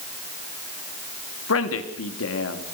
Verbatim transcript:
Friend it be damned.